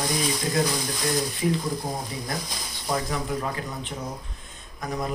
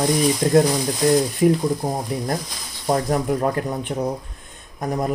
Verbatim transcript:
மாதிரி ட்ரிகர் வந்துட்டு ஃபீல் கொடுக்கும் அப்படின்னு. ஃபார் எக்ஸாம்பிள் ராக்கெட் லான்ச்சரோ அந்த மாதிரி